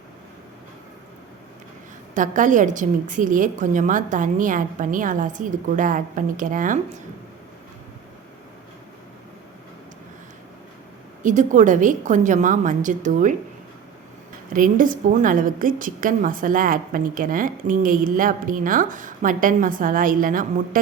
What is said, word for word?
தக்காளி அடித்த மிக்சிலேயே கொஞ்சமாக தண்ணி ஆட் பண்ணி அலாசி இது கூட ஆட் பண்ணிக்கிறேன். இது கூடவே கொஞ்சமாக மஞ்சத்தூள், ரெண்டு ஸ்பூன் அளவுக்கு சிக்கன் மசாலா ஆட் பண்ணிக்கிறேன். நீங்கள் இல்லை அப்படின்னா மட்டன் மசாலா இல்லைனா முட்டை